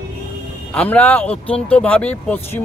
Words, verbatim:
আমরা অত্যন্তভাবে পশ্চিম